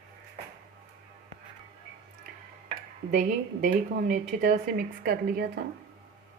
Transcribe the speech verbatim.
दही दही को हमने अच्छी तरह से मिक्स कर लिया था।